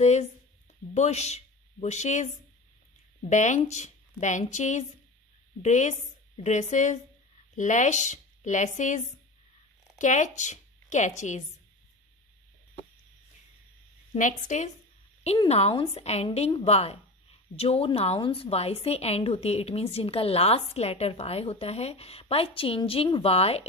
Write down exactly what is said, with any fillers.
bush, bushes, bench, benches, dress, dresses, lash, lashes, catch, catches. Next is in nouns ending y. जो nouns y से end होती है, it means जिनका last letter y होता है, by changing y